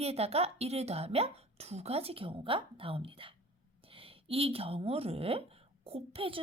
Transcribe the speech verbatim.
에다가 일을 더하면 두 가지 경우가 나옵니다. 이 경우를 곱해준